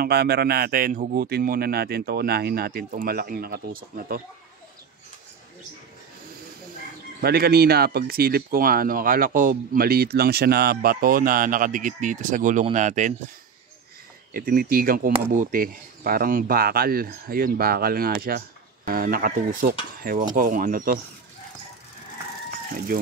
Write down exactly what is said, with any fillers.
Ang camera natin, hugutin muna natin to, unahin natin tong malaking nakatusok na to. Bali kanina pag silip ko nga ano, akala ko maliit lang siya na bato na nakadikit dito sa gulong natin. E tinitigan ko mabuti, parang bakal. Ayun, bakal nga siya. Uh, nakatusok. Ewan ko kung ano to. Medyo